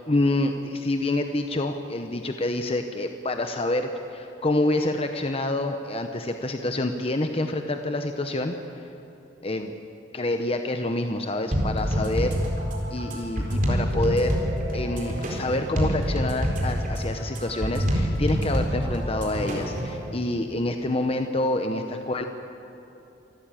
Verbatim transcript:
Mm, si bien es dicho, el dicho que dice que para saber cómo hubiese reaccionado ante cierta situación tienes que enfrentarte a la situación, eh, creería que es lo mismo, ¿sabes? Para saber y, y, y para poder eh, saber cómo reaccionar a, hacia esas situaciones, tienes que haberte enfrentado a ellas. Y en este momento, en esta escuela,